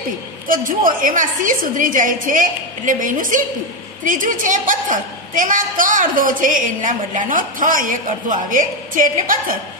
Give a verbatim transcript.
તો જુઓ એમાં સી સુધરી જાય છે એટલે બેનું સી ટુ. ત્રીજું છે પથ્થર, તેમાં ત અડધો છે એના બદલાનો થ એક અડધો આવે છે એટલે પથ્થર.